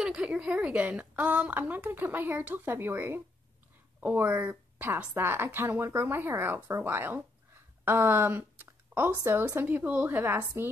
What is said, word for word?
gonna cut your hair again. Um, I'm not gonna cut my hair till February. Or past that. I kind of want to grow my hair out for a while. Um, also, some people have asked me